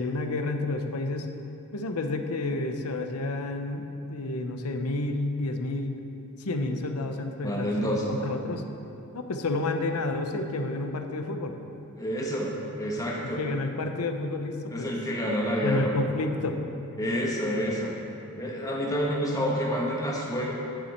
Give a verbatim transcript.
una guerra entre los países, pues en vez de que se vayan, eh, no sé, mil, diez mil, cien mil soldados a enfrentarse unos contra otros, no, pues solo manden a doce y que jueguen un partido de fútbol. Eso, exacto. Que gana el partido de fútbol, listo. Es el que gana la guerra. Gana el conflicto. Eso, eso. Eh, a mí también me gustaba que manden a suelo.